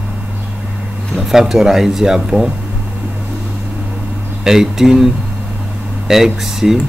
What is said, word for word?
na factorize hapo eighteen x